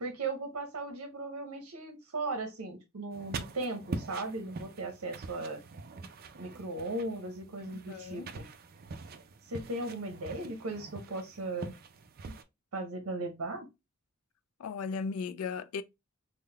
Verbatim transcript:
Porque eu vou passar o dia provavelmente fora, assim, tipo, no no templo, sabe, não vou ter acesso a micro-ondas e coisas do Uhum. tipo. Você tem alguma ideia de coisas que eu possa fazer pra levar? Olha, amiga,